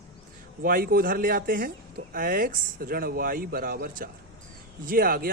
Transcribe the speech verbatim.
y को उधर ले आते हैं तो x ऋण y बराबर चार, ये आ गया